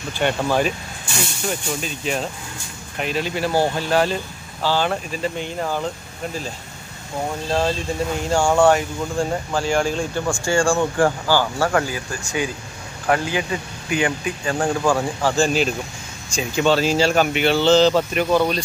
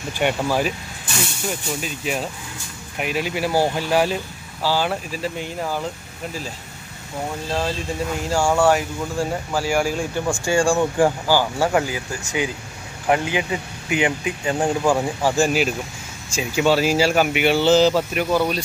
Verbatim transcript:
അപ്പോൾ ചേട്ടന്മാർ ഇടിച്ച് വെച്ചുകൊണ്ടിരിക്കുകയാണ്. കൈരളി പിന്നെ മോഹൻലാൽ ആണ് ഇതിൻ്റെ മെയിൻ ആൾ. കണ്ടില്ലേ, മോഹൻലാൽ ഇതിൻ്റെ മെയിൻ ആളായതുകൊണ്ട് തന്നെ മലയാളികൾ ഏറ്റവും ഫസ്റ്റ് ഏതാ നോക്കുക? ആ എന്നാൽ കള്ളിയത്ത്. ശരി, കള്ളിയത്ത് ടി എം ടി എന്നങ്ങോട്ട് പറഞ്ഞ് അത് തന്നെ എടുക്കും. ശരിക്കും പറഞ്ഞു കഴിഞ്ഞാൽ കമ്പികളിൽ പത്ത് രൂപ കുറവിൽ